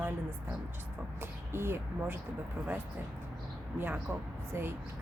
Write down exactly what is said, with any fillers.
наставничество і може тебе провести м'яко в цей